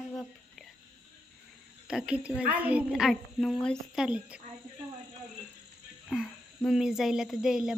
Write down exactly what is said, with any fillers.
आता किती वाजले? आठ नऊ वाजता आलेत. मम्मी जाईल आता द्यायला